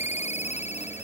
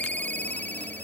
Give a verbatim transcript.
(no speech)